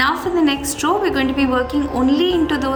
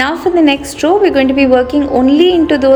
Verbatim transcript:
Now for the next row, we're going to be working only into those